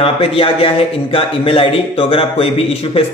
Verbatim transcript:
यहाँ पे दिया गया है इनका ईमेल आईडी। तो अगर आप कोई भी इश्यू फेस